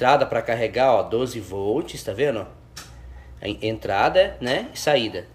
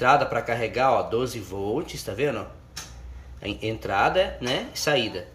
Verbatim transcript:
Entrada para carregar, ó, doze volts, tá vendo? Entrada, né, e saída.